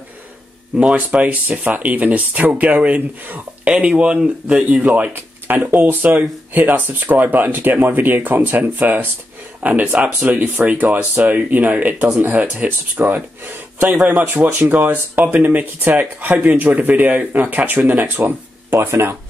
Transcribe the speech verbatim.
MySpace, if that even is still going, anyone that you like. And also hit that subscribe button to get my video content first. And it's absolutely free, guys, so you know it doesn't hurt to hit subscribe. Thank you very much for watching, guys. I've been the Mickey Tech. Hope you enjoyed the video, and I'll catch you in the next one. Bye for now.